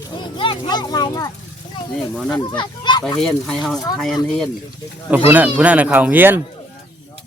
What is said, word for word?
นี่หมอนั่นไปเฮียนให้เฮาให้เฮียนโอ้ผู้นั้นผู้นั้นน่ะเขาเฮียน